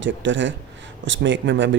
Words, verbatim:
projector है, उसमें एक में मेमोरी